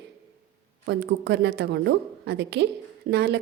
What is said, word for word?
ಒಂದು ಕುಕ್ಕರ್ನ ತಗೊಂಡು ಅದಕ್ಕೆ ನಾಲ್ಕು